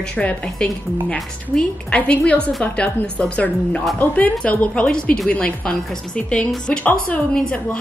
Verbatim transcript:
trip, I think next week. I think we also fucked up and the slopes are not open. So we'll probably just be doing like fun Christmassy things, which also means that we'll